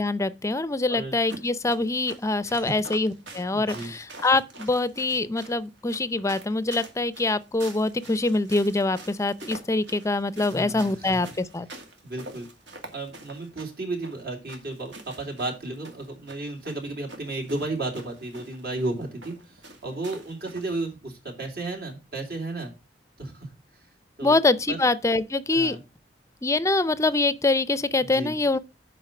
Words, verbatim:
ध्यान रखते हैं और मुझे लगता और है कि ये सब ही अ, सब ऐसे ही होते हैं और जी। आप बहुत ही मतलब खुशी की बात है, मुझे लगता है कि आपको बहुत ही खुशी मिलती होगी जब आपके साथ इस तरीके का मतलब ऐसा हुँ। होता है आपके साथ। बिल्कुल। अ, मम्मी पूछती भी थी अ, कि जब प पापा से बात कर लो अ, क मेरी उनसे कभी-कभी हफ्ते में एक दो बार ही बात हो पाती है, दो तीन बार ही हो पाती थी। और वो उनका सीधे वही पूछता, "पैसे हैं ना? पैसे हैं ना?" तो तो बहुत अच्छी बस बात है क्योंकि हाँ। ये ना मतलब ये एक तरीके से कहते हैं ना जी। ये